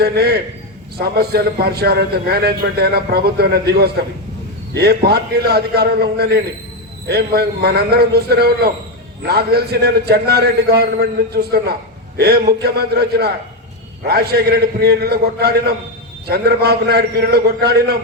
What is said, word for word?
సమస్యలు పరిష్కారం అయితే మేనేజ్మెంట్ అయినా ప్రభుత్వం అయినా దిగి వస్తుంది. ఏ పార్టీలో అధికారంలో ఉండలేని ఏం మనందరం చూస్తూనే ఉన్నాం. నాకు తెలిసి నేను చెన్నారెడ్డి గవర్నమెంట్ నుంచి చూస్తున్నా. ఏ ముఖ్యమంత్రి వచ్చినా రాజశేఖర రెడ్డి పీరియడ్లో కొట్లాడినాం, చంద్రబాబు నాయుడు పీరియడ్లో కొట్లాడినాం.